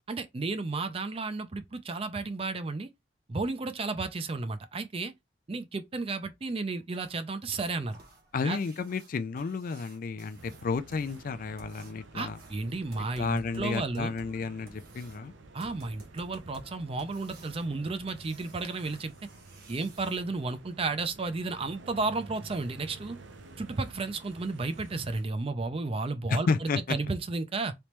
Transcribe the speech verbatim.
అంటే నేను మా దానిలో ఆడినప్పుడు ఇప్పుడు చాలా బ్యాటింగ్ బా ఆడేవాడిని. బౌలింగ్ కూడా చాలా బా చేసేవాడినమాట. అయితే నేను కెప్టెన్ గాబట్టి నేను ఇలా చేద్దాం అంటే సరే అన్నారు. అదే యాక్ ఇంకా మీరు చిన్నోళ్ళు గదండీ! అంటే ప్రోత్సహించారా వాళ్ళని ఆ! ఇట్లా, ఏండి మా ఇట్లా ఇంట్లో ఆడండి, అట్లా వాళ్ళు ఆడండి అన్నట్టు జెప్పిండ్రా? ఆ! మా ఇంట్లో వాళ్ళ ప్రోత్సాహం మామూలుగా ఉండదు తెలుసా? ముందు రోజు మా చీటీలు పడగానే వెళ్లి చెప్తే, "ఏం పర్లేదు నువ్వనుకుంటే ఆడేస్తావు" అది ఇది అని అంత దారుణం ప్రోత్సాహం అండి. నెక్స్టు చుట్టుపక్కల ఫ్రెండ్స్ కొంతమంది భయపెట్టేసారండి. అమ్మ బాబోయ్! వాళ్ళు బాల్ పడితే కనిపించదింకా